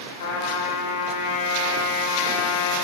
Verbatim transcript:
(no speech)